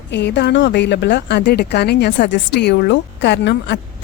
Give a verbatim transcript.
ഏതാണോ അവൈലബിൾ അതെടുക്കാനേ ഞാൻ സജസ്റ്റ് ചെയ്യുള്ളൂ. കാരണം